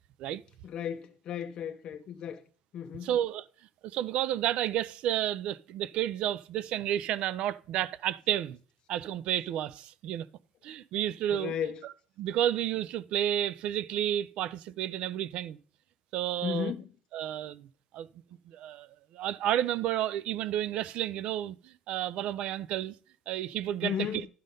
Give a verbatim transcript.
right? Right, right, right, right. Exactly. Hmm. So so because of that, I guess uh, the the kids of this generation are not that active as compared to us, you know. We used to, Right. because we used to play physically, participate in everything. So Hmm. uh, uh, I, I remember even doing wrestling, you know. Uh, one of my uncles, uh, he would get the kids, Hmm.